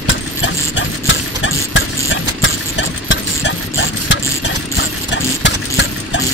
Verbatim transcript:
(no speech)